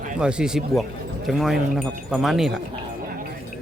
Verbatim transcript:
ร้อยสี่สิบบวกจังน้อยนึงนะครับประมาณนี้แหละ